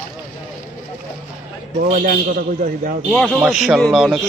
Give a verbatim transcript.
মাশাআল্লাহ অনেক